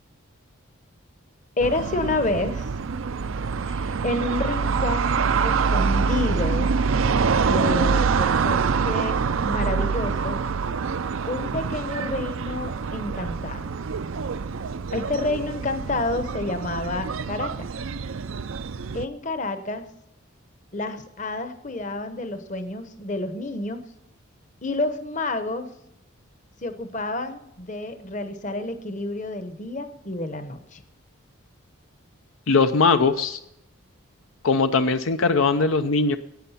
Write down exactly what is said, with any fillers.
Érase una vez en un rincón escondido, eh, maravilloso, un pequeño reino encantado. Este reino encantado se llamaba Caracas. En Caracas, las hadas cuidaban de los sueños de los niños y los magos se ocupaban de realizar el equilibrio del día y de la noche. Los magos, como también se encargaban de los niños,